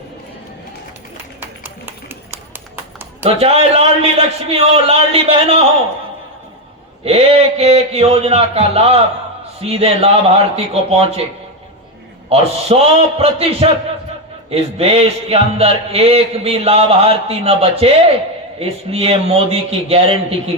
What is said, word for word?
तो चाहे लाडली लक्ष्मी हो, लाडली बहना हो, एक एक योजना का लाभ सीधे लाभार्थी को पहुंचे। और सौ प्रतिशत इस देश के अंदर एक भी लाभार्थी न बचे, इसलिए मोदी की गारंटी की